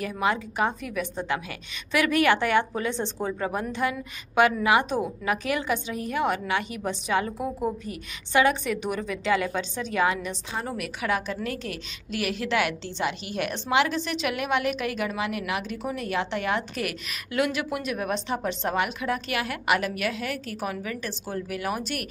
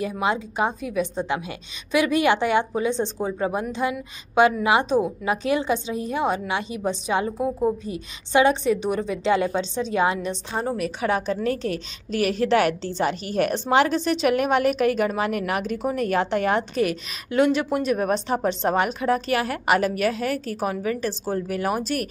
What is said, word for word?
यह मार्ग काफी व्यस्ततम है। फिर भी यातायात पुलिस स्कूल प्रबंधन पर न तो नकेल कस रही है और न ही बस चालकों को भी सड़क से दूर विद्यालय परिसर या अन्य स्थानों में खड़ा करने के लिए हिदायत दी जा रही है। इस मार्ग से चलने वाले कई गणमान्य नागरिकों ने यातायात के लुंज पुंज व्यवस्था पर सवाल खड़ा किया है। आलम यह है कि कॉन्वेंट स्कूल बेलौजी